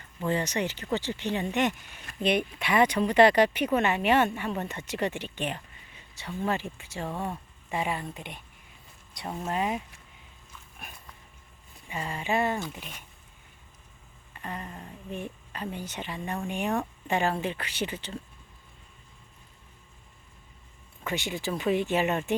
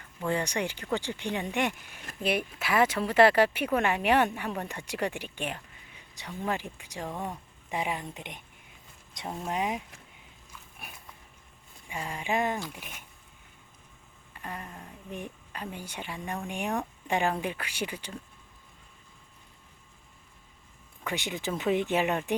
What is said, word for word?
모여서 이렇게 꽃을 피는데 이게 다 전부 다가 피고 나면 한번 더 찍어 드릴게요. 정말 예쁘죠. 나라앙드레. 정말 나라앙드레. 아, 왜 화면이 잘 안 나오네요. 나라앙드레 글씨를 좀 글씨를 좀 보이게 하려고 했더니